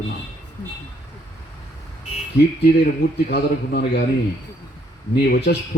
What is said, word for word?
కీర్తి నేను పూర్తి కాదనుకున్నాను కానీ నీ వచస్ఫూ